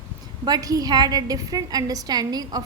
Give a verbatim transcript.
but he had a different understanding of